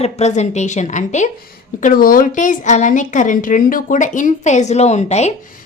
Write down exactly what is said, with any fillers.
Representation అంటే ఇక్కడ voltage అలానే కరెంట్ రెండు కూడా ఇన్ ఫేజ్లో ఉంటాయి.